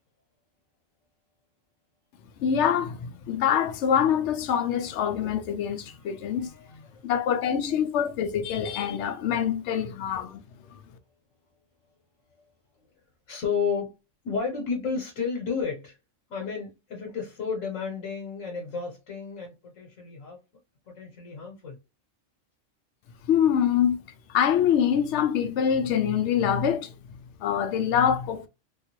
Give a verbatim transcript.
Yeah, that's one of the strongest arguments against pigeons, the potential for physical and uh, mental harm. Hmm. I mean, some people genuinely love it. Uh, they love